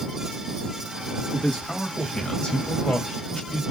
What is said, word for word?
With his powerful hands, he broke off huge pieces